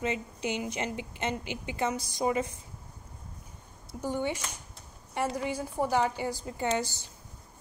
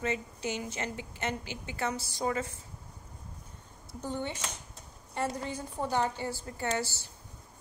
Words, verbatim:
red tinge, and be and it becomes sort of bluish. And the reason for that is because